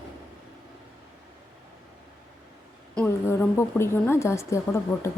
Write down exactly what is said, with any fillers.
உங்களுக்கு ரொம்ப பிடிக்கும்னா ஜாஸ்தியாக கூட போட்டுக்கலாம்.